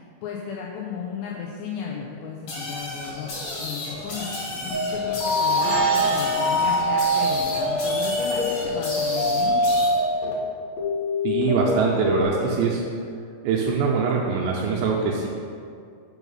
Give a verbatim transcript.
pues te da como una reseña de lo que puedes encontrar alrededor en esa zona. Yo creo que sí, bastante, la verdad es que sí es, es una buena recomendación, es algo que sí